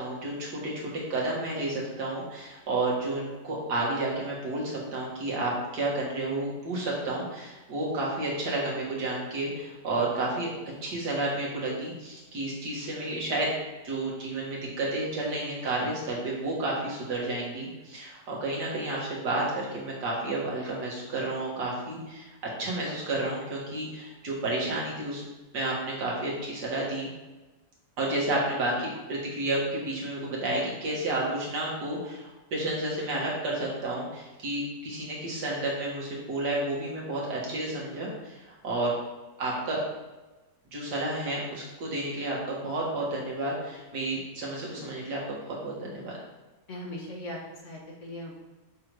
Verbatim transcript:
हूँ, जो छोटे-छोटे कदम मैं ले सकता हूँ और जो उनको आगे जाके मैं बोल सकता हूँ कि आप क्या कर रहे हो, वो पूछ सकता हूँ, वो काफ़ी अच्छा लगा मेरे को जान के और काफ़ी अच्छी सलाह मेरे को लगी कि इस चीज़ से मेरी शायद जो जीवन में दिक्कतें चल रही हैं कार्यस्थल पे, वो काफ़ी सुधर जाएँगी। और कहीं न कहीं आपसे बात करके मैं काफ़ी अब हल्का महसूस कर रहा हूँ और काफ़ी अच्छा महसूस कर रहा हूँ, क्योंकि जो परेशानी थी उसमें आपने काफ़ी अच्छी सलाह दी। और जैसे आपने बाकी प्रतिक्रिया के बीच में मेरे को बताया कि कैसे आलोचना को प्रशंसा से मैं अलग कर सकता हूँ, कि किसी ने किस संदर्भ में मुझे बोला है, वो भी मैं बहुत अच्छे से समझा। और आपका जो सलाह है उसको देने के लिए आपका बहुत-बहुत धन्यवाद। मेरी समस्या को समझने के लिए आपका बहुत-बहुत धन्यवाद। मैं हमेशा ही आपकी सहायता के लिए हूँ।